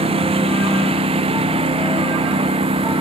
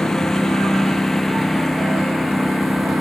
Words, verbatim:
(no speech)